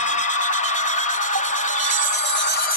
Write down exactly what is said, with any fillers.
(no speech)